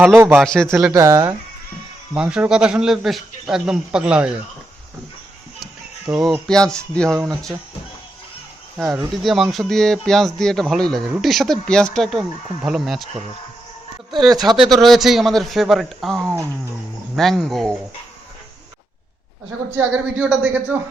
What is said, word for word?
ভালোবাসে ছেলেটা, মাংসের কথা শুনলে বেশ একদম পাগলা হয়ে যায়। তো পেঁয়াজ দিয়ে হবে মনে হচ্ছে। হ্যাঁ, রুটি দিয়ে মাংস দিয়ে পেঁয়াজ দিয়ে এটা ভালোই লাগে, রুটির সাথে পেঁয়াজটা একটা খুব ভালো ম্যাচ করে। সাথে তো রয়েছেই আমাদের ফেভারিট আম, ম্যাঙ্গো। আশা করছি আগের ভিডিওটা দেখেছো।